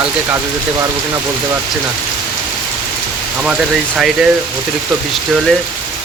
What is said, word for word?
কালকে কাজে যেতে পারবো কিনা বলতে পারছি না। আমাদের এই সাইডে অতিরিক্ত বৃষ্টি হলে